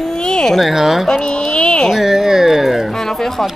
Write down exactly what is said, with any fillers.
ตัวไหนฮะตัวนี้โอเคมาน้องฟิวขอ